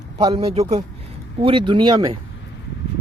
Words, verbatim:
फल में जो कि पूरी दुनिया में